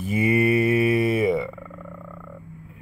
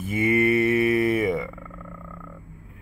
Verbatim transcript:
Yeah.